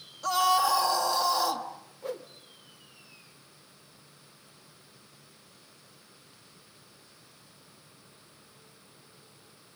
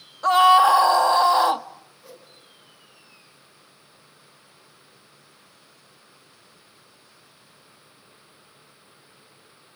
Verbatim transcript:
(no speech)